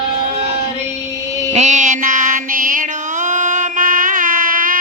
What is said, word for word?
એના નેડો